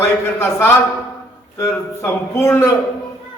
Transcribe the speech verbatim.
करत असाल तर संपूर्ण